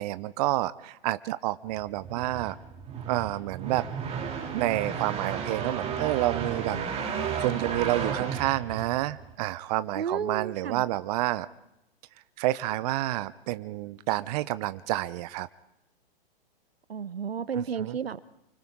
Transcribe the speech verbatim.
แต่มันก็อาจจะออกแนวแบบว่า อ่า เหมือนแบบในความหมายของเพลงก็เหมือน เออ เรามีแบบ คุณจะมีเราอยู่ข้าง ๆ นะ อา ความหมาอืยของม มัน หรคือ่ว่าะ แบบว่า คล้าย ๆ ว่า เป็นการให้กำลังใจอะครับ อ๋อ เป็อนือเพลฮงึ ที่แบบ